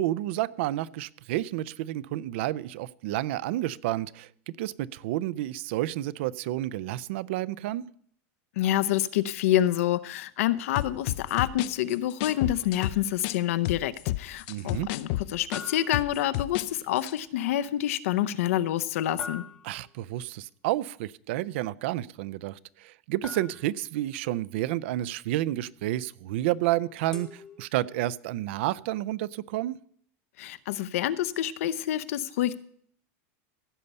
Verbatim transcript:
Oh, du, sag mal, nach Gesprächen mit schwierigen Kunden bleibe ich oft lange angespannt. Gibt es Methoden, wie ich solchen Situationen gelassener bleiben kann? Ja, also das geht vielen so. Ein paar bewusste Atemzüge beruhigen das Nervensystem dann direkt. Auch Mhm. ein kurzer Spaziergang oder bewusstes Aufrichten helfen, die Spannung schneller loszulassen. Ach, bewusstes Aufrichten, da hätte ich ja noch gar nicht dran gedacht. Gibt es denn Tricks, wie ich schon während eines schwierigen Gesprächs ruhiger bleiben kann, statt erst danach dann runterzukommen? Also während des Gesprächs hilft es, ruhig